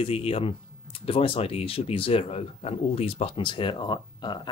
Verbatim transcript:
The um, device I D should be zero, and all these buttons here are uh,